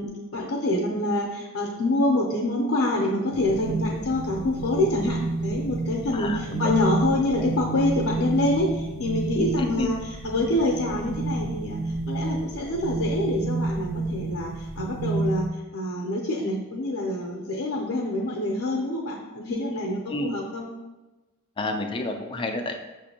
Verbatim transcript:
Bạn có thể rằng là, ờ, mua một cái món quà để mà có thể dành tặng cho cả khu phố đấy chẳng hạn. Đấy, một cái phần À, quà nhỏ thôi như là cái quà quê tụi bạn đem lên ấy, thì mình nghĩ rằng là, à, với cái lời chào như thế này thì, à, có lẽ là cũng sẽ rất là dễ để cho bạn là có thể là, à, bắt đầu là, à, nói chuyện này, cũng như là dễ làm quen với mọi người hơn, đúng không bạn? Bạn thấy điều này nó có phù ừm. hợp không? À, mình thấy là cũng hay đó, tại